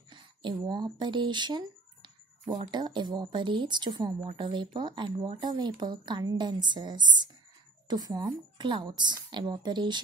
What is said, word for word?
evaporation. Water evaporates to form water vapor, and water vapor condenses to form clouds. Evaporation